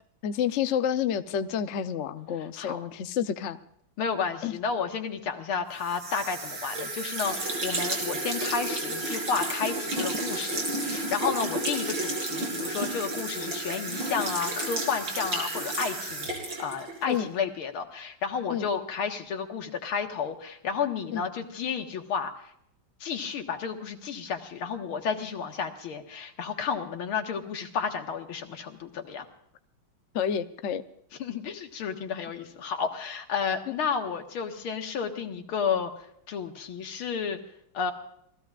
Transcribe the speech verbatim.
曾经听说过，但是没有真正开始玩过，所以我们好，可以试试看。没有关系。那我先跟你讲一下它大概怎么玩的。就是呢，我们我先开始一句话开启这个故事，然后呢，我定一个主题，比如说这个故事是悬疑向啊、科幻向啊，或者爱情呃爱情嗯类别的，然后我嗯就开始这个故事的开头，然后你呢嗯就接一句话。继续把这个故事继续下去，然后我再继续往下接，然后看我们能让这个故事发展到一个什么程度，怎么样？可以可以。是不是听着很有意思？好，呃，那我就先设定一个主题是，呃。